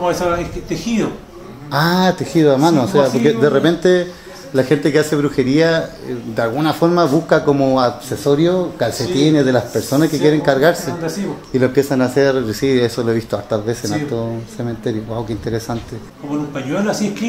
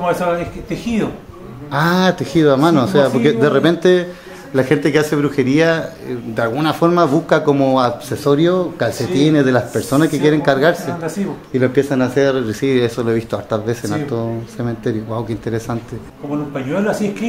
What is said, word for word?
Eso es tejido. Ah, tejido a mano, sí, o sea, porque de repente la gente que hace brujería de alguna forma busca como accesorio calcetines sí. de las personas que sí, quieren cargarse sí. y lo empiezan a hacer, sí, eso lo he visto hartas veces sí. en hartos cementerios. Wow, qué interesante. Como en un pañuelo así escrito.